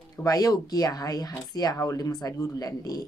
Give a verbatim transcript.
Ba yau kiya hayi hasiya hawo le mosadi o dulang le